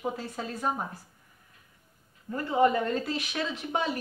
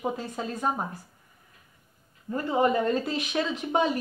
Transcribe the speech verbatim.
potencializa mais. Muito, olha, ele tem cheiro de balinha.